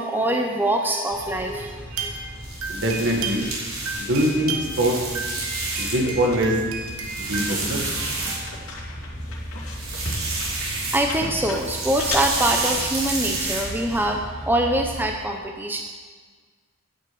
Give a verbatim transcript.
all walks of life. Definitely. Do you think sports will always be popular? I think so. Sports are part of human nature. We have always had competition.